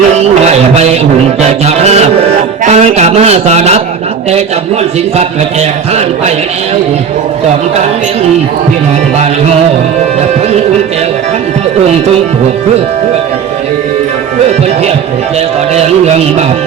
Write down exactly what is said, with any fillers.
ให้ไปหุ่นแจกชาวนาตั้งกับมาสาดับแต่จำนวนสินทรัพย์แจกท่านไปแล้วกองกันเป็นพี่น้องบ้านเฮาจะพังอุ่นแก้วพันพระองค์ทรงผูกเพื่อเพื่อเพื่อเพียรแจกแสดงเรื่องบาป